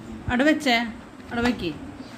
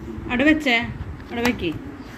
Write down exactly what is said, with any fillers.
അവിടെ വെച്ചേ അവിടെ വെക്കി